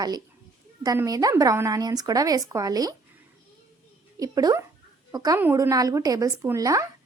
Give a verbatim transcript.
దాని మీద brown onions కూడా వేసుకోవాలి. ఇప్పుడు ఒక మూడు నాలుగు టేబుల్ స్పూన్ల